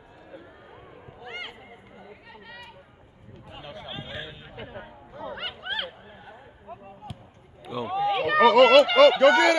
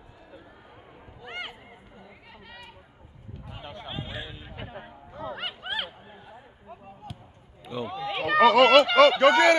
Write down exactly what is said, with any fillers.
Go. Oh, oh, oh, oh, go get it.